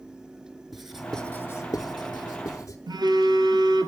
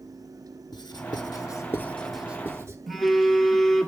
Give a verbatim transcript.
(no speech)